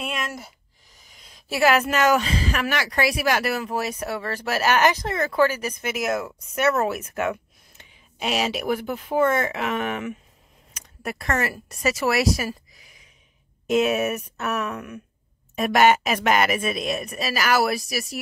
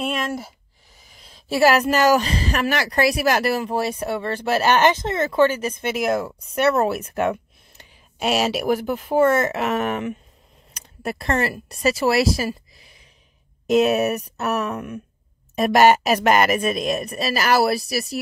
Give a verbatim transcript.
And you guys know I'm not crazy about doing voiceovers, but I actually recorded this video several weeks ago. And it was before um, the current situation is um, as bad, as bad as it is. And I was just